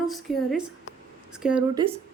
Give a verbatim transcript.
of square is square root is